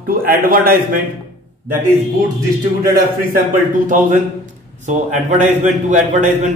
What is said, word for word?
to advertisement, that is goods distributed at free sample two thousand. So advertisement to advertisement